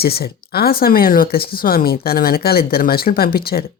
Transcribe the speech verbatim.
చేశాడు. ఆ సమయంలో కృష్ణస్వామి తన వెనకాల ఇద్దరు మనుషులను పంపించాడు.